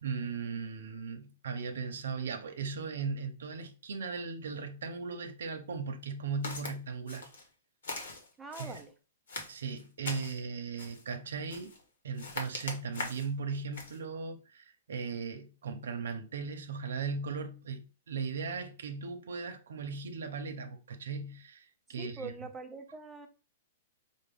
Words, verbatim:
Mm, había pensado ya, pues eso en, en toda la esquina del, del rectángulo de este galpón, porque es como tipo rectangular. Ah, vale. Sí, eh, ¿cachai? Entonces también, por ejemplo, eh, comprar manteles, ojalá del color. eh, la idea es que tú puedas como elegir la paleta, pues, ¿cachai? Sí, pues Que la paleta.